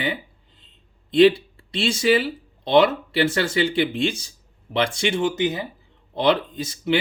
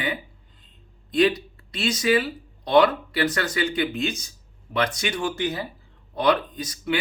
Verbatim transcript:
ये T cell और cancer cell के बीच बातचीत होती है और इसमें